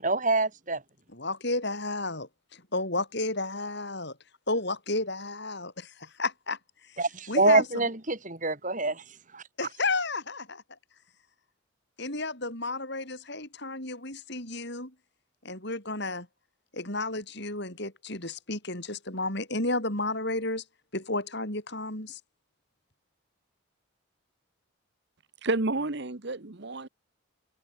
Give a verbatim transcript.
No half stepping. Walk it out. Oh, walk it out. Oh, walk it out. We have some in the kitchen, girl. Go ahead. Any of the moderators? Hey, Tanya, we see you, and we're going to acknowledge you and get you to speak in just a moment. Any other moderators before Tanya comes? Good morning. Good morning.